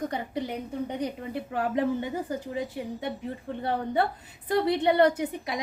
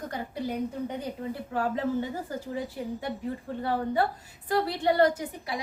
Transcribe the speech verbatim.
Correct length ఉంటుంది, ఎటువంటి problem ఉండదు. సో చూడొచ్చు ఎంత బ్యూటిఫుల్గా ఉందో. సో వీటిలలో వచ్చేసి కలర్